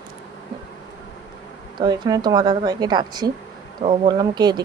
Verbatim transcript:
তো এখানে তোমার দাদাভাইকে ডাকছি, তো বললাম কে